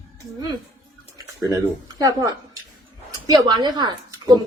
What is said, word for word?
เป็นไงลูกแซ่บพ่อเปรี้ยวหวานเลยค่ะกลม